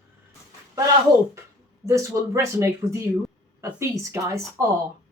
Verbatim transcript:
But I hope this will resonate with you, that these guys are